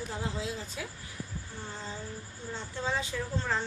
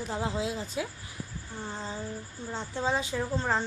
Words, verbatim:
দাদা হয়ে গেছে। আর রাত্রেবেলা সেরকম রান্না